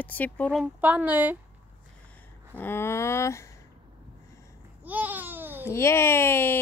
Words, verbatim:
Ці порумпани. Єй! Єй!